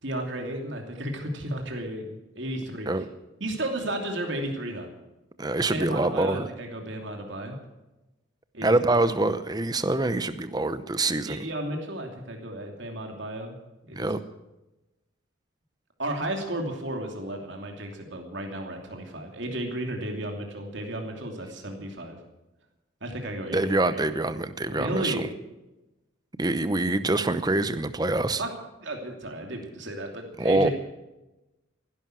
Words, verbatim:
DeAndre Ayton. I think I go DeAndre Ayton. eighty-three. Oh. He still does not deserve eighty-three, though. Yeah, he should Bam be a lot lower. I think I go Bam Adebayo. Adebayo was what, eighty-seven? He should be lower this season. Davion Mitchell, I think I go Bam Adebayo. Yep. Our highest score before was eleven. I might jinx it, but right now we're at twenty-five. A J Green or Davion Mitchell? Davion Mitchell is at seventy-five. I think I go Davion, Davion, Davion really? Mitchell. He, we just went crazy in the playoffs. Fuck, uh, sorry, I didn't mean to say that, but oh. A J